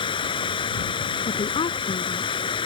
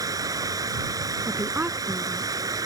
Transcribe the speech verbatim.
But the Archangel